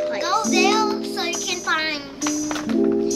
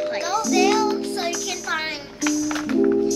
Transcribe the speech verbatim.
place. Go there so you can find